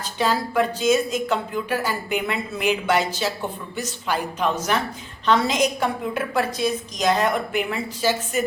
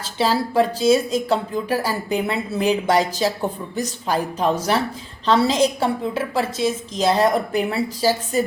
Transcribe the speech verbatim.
Stand purchase एक computer and payment made by check of rupees five thousand. हमने एक computer purchase किया है और पेमेंट चेक से